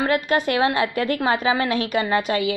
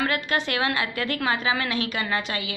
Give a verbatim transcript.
अमृत का सेवन अत्यधिक मात्रा में नहीं करना चाहिए।